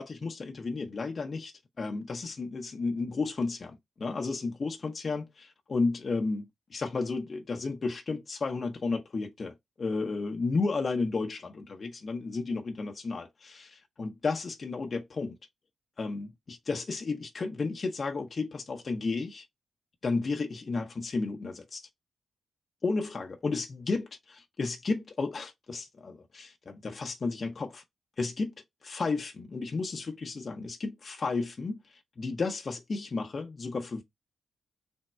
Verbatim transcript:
ich muss da intervenieren. Leider nicht. Ähm, das ist ein ist 'n 'n Großkonzern, ne? Also, es ist ein Großkonzern und, ähm, ich sage mal so, d da sind bestimmt zweihundert, dreihundert Projekte, äh, nur allein in Deutschland unterwegs und dann sind die noch international. Und das ist genau der Punkt. Ähm, ich das ist eben ich könnte wenn ich jetzt sage: „Okay, passt auf, dann gehe ich“, dann wäre ich innerhalb von zehn Minuten ersetzt. Ohne Frage. Und es gibt es gibt au das also, da da fasst man sich an 'n Kopf. Es gibt Pfeifen, und ich muss es wirklich so sagen, es gibt Pfeifen, die das, was ich mache, sogar für